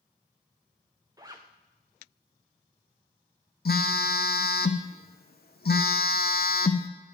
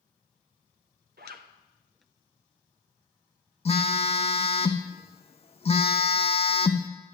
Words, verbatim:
(no speech)